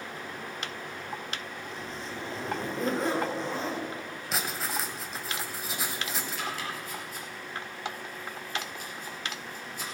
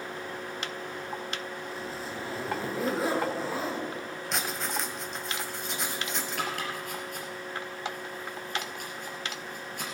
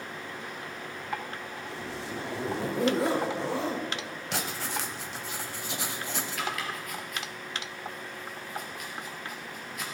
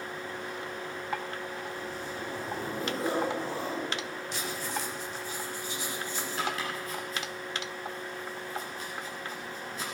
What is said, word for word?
(no speech)